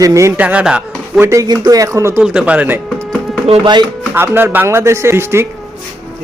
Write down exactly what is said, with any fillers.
যে মেইন টাকাটা ওইটাই কিন্তু এখনো তুলতে পারে নাই। তো ভাই আপনার বাংলাদেশের ডিস্ট্রিক্ট